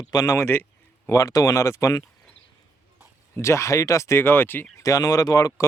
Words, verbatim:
उत्पन्नामध्ये वाढ तर होणारच, पण जे हाईट असते गव्हाची ते अनवरत वाढ